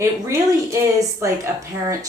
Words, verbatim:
It really is like a parent